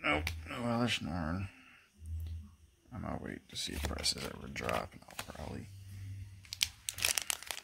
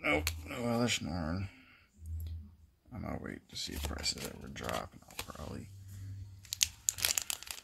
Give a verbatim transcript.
Nope, no other snoring. I'm gonna wait to see if prices ever drop, and I'll probably